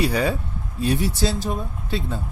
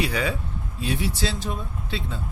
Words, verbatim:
है ये भी चेंज होगा, ठीक ना।